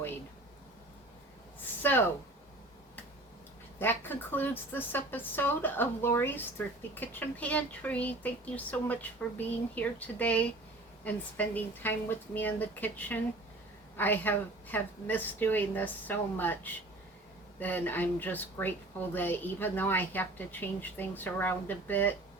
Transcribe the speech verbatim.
So, that concludes this episode of Lori's Thrifty Kitchen Pantry. Thank you so much for being here today and spending time with me in the kitchen. I have, have missed doing this so much. Then I'm just grateful that even though I have to change things around a bit,